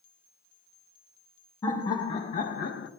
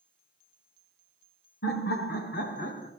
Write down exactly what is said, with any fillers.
(no speech)